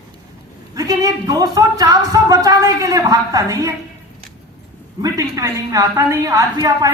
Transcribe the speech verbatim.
लेकिन ये दो सौ चार सौ बचाने के लिए भागता नहीं है, मीटिंग ट्रेनिंग में आता नहीं है। आज भी आप